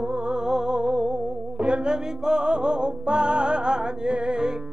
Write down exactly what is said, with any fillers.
Pierde mi compañía.